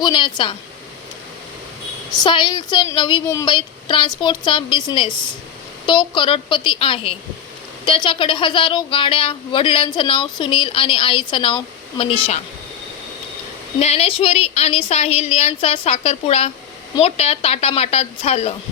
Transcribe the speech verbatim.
पुण्याचा साहिलचं नवी मुंबईत ट्रान्सपोर्टचा बिझनेस, तो करोडपती आहे. त्याच्याकडे हजारो गाड्या. वडिलांचं नाव सुनील आणि आईचं नाव मनीषा. ज्ञानेश्वरी आणि साहिल यांचा साखरपुडा मोठ्या ताटामाटात झालं.